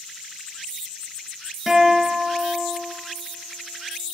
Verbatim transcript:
(no speech)